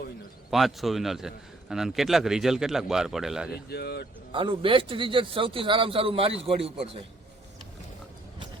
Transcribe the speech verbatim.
પાંચસો વિનર છે. અને કેટલાક રિઝલ્ટ કેટલાક બહાર પડેલા છે? આનું બેસ્ટ રિઝલ્ટ સૌથી સારામાં સારું મારી જ ઘોડી ઉપર છે.